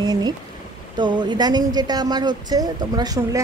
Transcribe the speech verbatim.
নিয়ে নিই। তো ইদানিং যেটা আমার হচ্ছে, তোমরা শুনলে